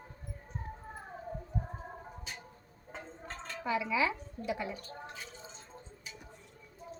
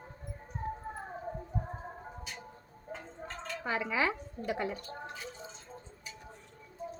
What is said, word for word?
பாருங்க இந்த கலர்